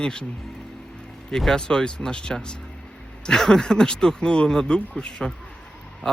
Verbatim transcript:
Яка совість в наш час. Це мене наштовхнуло на думку, що